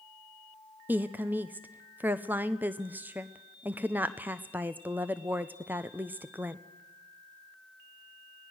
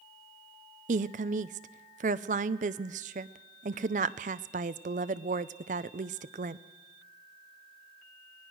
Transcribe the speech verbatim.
He had come east for a flying business trip and could not pass by his beloved wards without at least a glimpse.